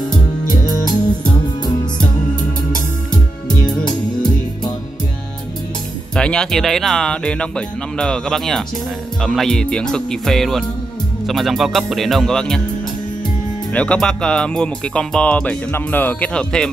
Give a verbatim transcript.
Nhớ dòng sông, nhớ người con gái. Đấy nhá, thì đấy là đền Đông bảy chấm năm D các bác nhá. Âm này thì tiếng cực kỳ phê luôn. Xong là dòng cao cấp của đền Đông các bác nhá. Nếu các bác uh, mua một cái combo bảy chấm năm D kết hợp thêm